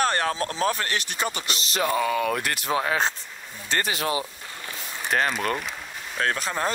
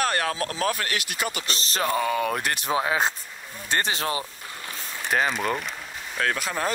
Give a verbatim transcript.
Ah ja, Marvin is die katapult. Zo, dit is wel echt... Dit is wel... Damn bro. Hey, we gaan naar huis.